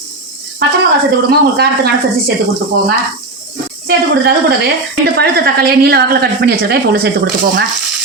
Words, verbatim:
பச்சை மிளகாய் சேர்த்து கொடுங்க, உங்களுக்கு காரத்துக்கு அனுசரித்து சேர்த்து கொடுத்துக்கோங்க. சேர்த்து கொடுத்துட்டு அது கூடவே ரெண்டு பழுத்த தக்காளியை நீல வாக்கில் கட் பண்ணி வச்சுருக்கேன், இப்போ உள்ள சேர்த்து கொடுத்துக்கோங்க.